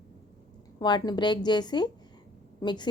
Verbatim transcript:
వాటిని బ్రేక్ చేసి మిక్సీ